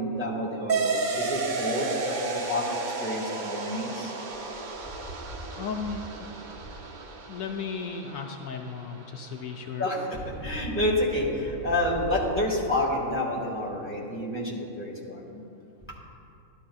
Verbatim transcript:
download uh, visit for fun experience in the movies? Um, Let me ask my mom just to be sure. No, it's okay. Um, but there's fog in Davao del Mar, right? You mentioned that there is one.